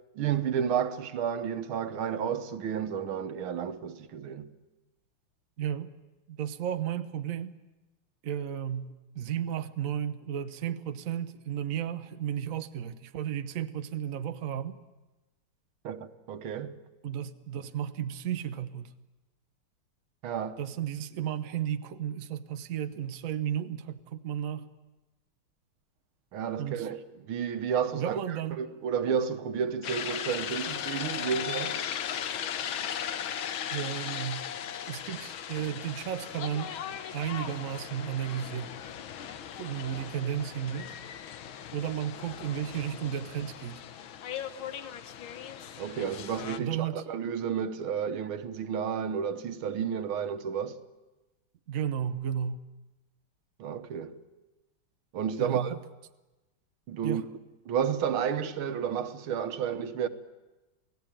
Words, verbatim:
irgendwie den Markt zu schlagen, jeden Tag rein, raus zu gehen, sondern eher langfristig gesehen. Ja, das war auch mein Problem. Äh, sieben, acht, neun oder zehn Prozent in einem Jahr hätten mir nicht ausgereicht. Ich wollte die zehn Prozent in der Woche haben Okay. und das, das macht die Psyche kaputt. Ja. Das dann dieses immer am Handy gucken, ist was passiert, im Zwei-Minuten-Takt guckt man nach. Ja, das Und kenne ich. Wie, wie hast du es wenn man dann, angefangen oder wie hast du probiert, die zehn Prozent hinzukriegen? jeden Tag? ähm, es gibt, äh, die Charts kann man einigermaßen analysieren, gucken, wo die Tendenz hingeht. Oder man guckt, in welche Richtung der Trend geht. Are you recording our experience? Okay, also du machst Und richtig dann halt, Chartanalyse mit äh, irgendwelchen Signalen oder ziehst da Linien rein und sowas. genau, genau. Ah, okay. Und ich sag mal, Ja, ja, du, du hast es dann eingestellt oder machst es ja anscheinend nicht mehr